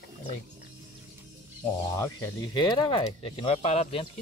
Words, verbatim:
Olha aí. Ó, bicho, é ligeira, velho. Isso aqui não vai parar dentro aqui